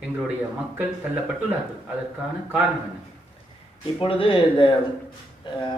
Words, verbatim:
எங்களுடைய மக்கள் தள்ளப்பட்டுள்ளார்கள். அதற்கான காரணம் என்ன? இப்பொழுது இந்த